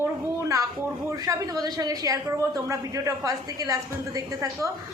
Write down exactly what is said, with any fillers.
করবো না করবো সবই তোমাদের সঙ্গে শেয়ার করবো। তোমরা ভিডিওটা ফার্স্ট থেকে লাস্ট পর্যন্ত দেখতে থাকো।